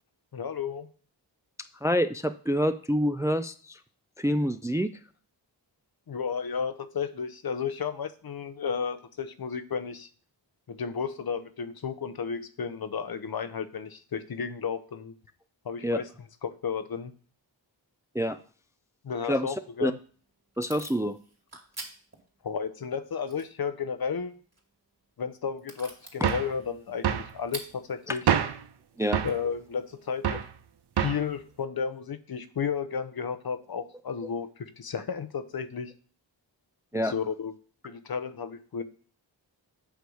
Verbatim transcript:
Hallo. Hi, ich habe gehört, du hörst viel Musik. Ja, ja, tatsächlich. Also ich höre am meisten äh, tatsächlich Musik, wenn ich mit dem Bus oder mit dem Zug unterwegs bin oder allgemein halt, wenn ich durch die Gegend laufe, dann habe ich Ja, meistens Kopfhörer drin. ja. Das Klar, hast du was auch hörst so du gern. denn? Was hörst du so? Aber jetzt in letzter, also ich höre generell, wenn es darum geht, was ich generell höre, dann eigentlich alles tatsächlich. Ja, Äh, in letzter Zeit viel von der Musik, die ich früher gern gehört habe, auch also so fifty Cent tatsächlich. ja. So Billy Talent habe ich früher